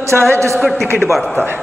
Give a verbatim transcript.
चाहे जिसको टिकट बांटता है।